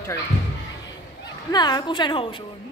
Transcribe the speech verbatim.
Turn. Mä kusen housuun.